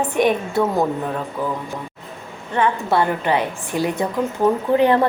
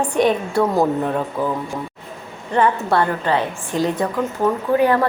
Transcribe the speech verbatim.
কাছে একদম অন্যরকম। রাত বারোটায় ছেলে যখন ফোন করে আমার